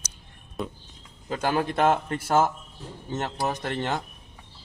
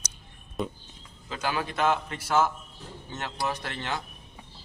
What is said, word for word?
Pertama kita periksa minyak poles terinya.